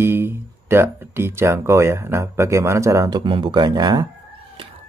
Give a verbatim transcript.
tidak dijangkau ya. Nah, bagaimana cara untuk membukanya?